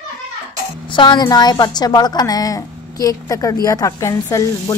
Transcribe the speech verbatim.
सांझ ना आए पच्छे बड़का ने केक तक दिया था कैंसिल।